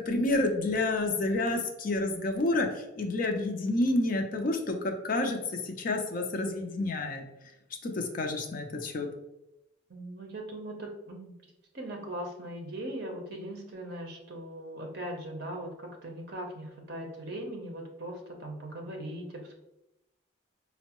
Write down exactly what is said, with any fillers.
Пример для завязки разговора и для объединения того, что, как кажется, сейчас вас разъединяет. Что ты скажешь на этот счет? Ну, я думаю, это, м, действительно классная идея. Вот единственное, что, опять же, да, вот как-то никак не хватает времени вот просто там поговорить, обсудить.